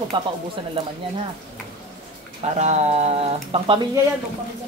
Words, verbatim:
Magpapaubusan ng laman yan ha. Para pang pamilya yan. Pang pamilya.